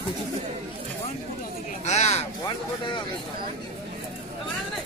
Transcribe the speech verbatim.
one foot